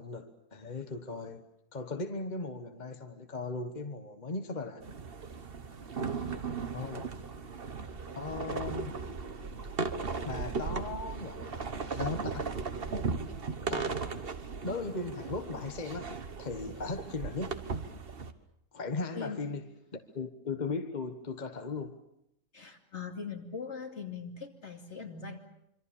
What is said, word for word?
Lịch để tôi coi coi coi tiếp mấy cái mùa gần đây xong rồi để coi luôn cái mùa mới nhất sắp ra lại. Ờ, bà có đâu ta đối với phim Hàn Quốc mà hãy xem á thì bà thích phim nào nhất? Khoảng hai ba Phim phim đi để tôi tôi, tôi biết tôi tôi coi thử luôn. ờ, phim Hàn Quốc á, thì mình thích Tài xế ẩn danh.